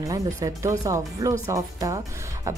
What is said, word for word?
இந்த செட் தோசை அவ்வளோ சாஃப்டாக